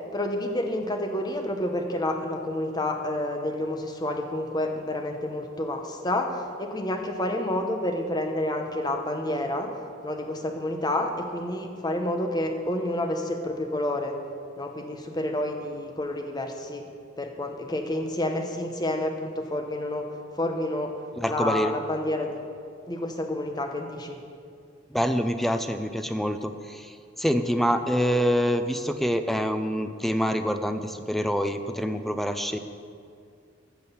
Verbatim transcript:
Però dividerli in categorie proprio perché la, la comunità eh, degli omosessuali comunque è veramente molto vasta, e quindi anche fare in modo per riprendere anche la bandiera, no, di questa comunità, e quindi fare in modo che ognuno avesse il proprio colore, no? Quindi supereroi di colori diversi, per quanto, che, che insieme, messi insieme appunto formino, formino la, la bandiera di, di questa comunità. Che dici? Bello, mi piace, mi piace molto. Senti, ma eh, visto che è un tema riguardante supereroi, potremmo provare a scegliere